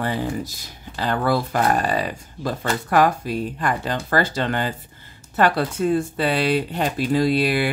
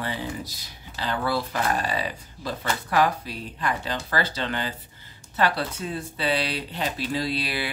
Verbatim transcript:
Lunch at row five. But first coffee, hot don- fresh donuts, Taco Tuesday, Happy New Year.